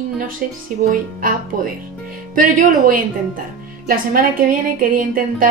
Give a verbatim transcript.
no sé si voy a poder, pero yo lo voy a intentar. La semana que viene quería intentar